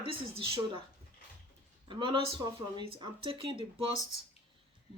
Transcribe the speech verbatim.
This is the shoulder. I minus four from it. I'm taking the bust